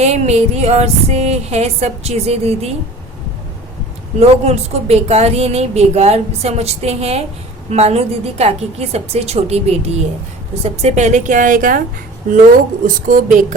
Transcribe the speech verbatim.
मेरी ओर से है सब चीज़ें दीदी। लोग उसको बेकार ही नहीं बेगार समझते हैं। मानू दीदी काकी की सबसे छोटी बेटी है। तो सबसे पहले क्या आएगा, लोग उसको बेकार